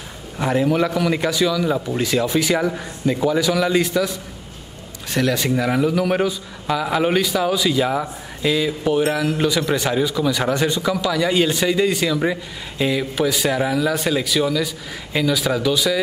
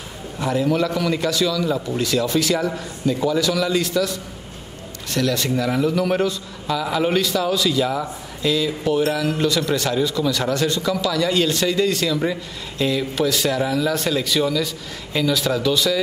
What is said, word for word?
Haremos la comunicación, la publicidad oficial de cuáles son las listas, se le asignarán los números a, a los listados y ya eh, podrán los empresarios comenzar a hacer su campaña, y el seis de diciembre eh, pues se harán las elecciones en nuestras dos sedes.